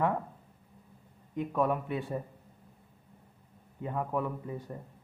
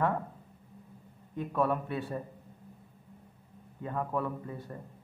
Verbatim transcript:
यहाँ एक column place है, यहाँ कॉलम प्लेस है।